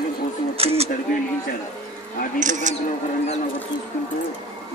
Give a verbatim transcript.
కోసం వచ్చి తడిపి వెలిగించారు. ఆ దీపకాంతిలో ఒక రంగాన్ని ఒకటి చూసుకుంటూ